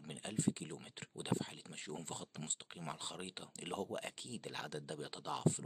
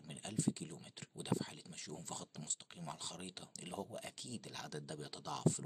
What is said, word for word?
من ألف كيلومتر، وده في حالة مشيهم في خط مستقيم على الخريطة، اللي هو أكيد العدد ده بيتضاعف في